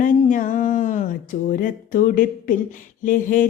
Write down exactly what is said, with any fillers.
ചോരത്തുടിപ്പിൽ ലഹരി